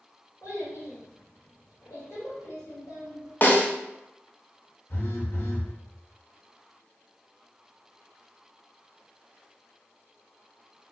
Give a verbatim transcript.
Hola, miren, estamos presentando...